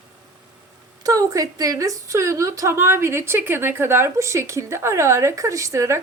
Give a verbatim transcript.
Tavuk etleriniz suyunu tamamıyla çekene kadar bu şekilde ara ara karıştırarak